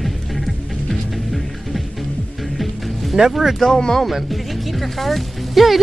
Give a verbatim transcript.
Never a dull moment. Did he keep your card? Yeah, he did.